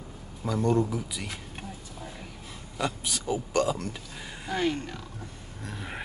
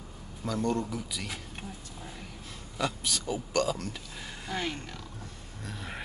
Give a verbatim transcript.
my Moto Guzzi. I'm sorry. I'm so bummed. I know.